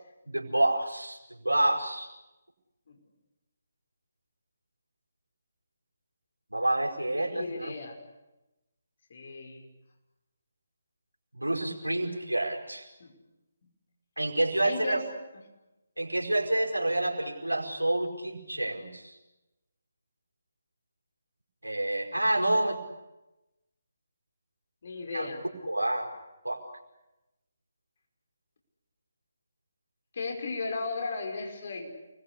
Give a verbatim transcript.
The boss. The boss. Bapak Presiden gitu ya. Si Bruce Springsteen. ¿En qué ciudad se, ¿en qué ciudad se desarrolla la película Soul Kitchen? Eh, ah, no. Ni idea. Ah, fuck. ¿Qué escribió la obra La vida es sueño?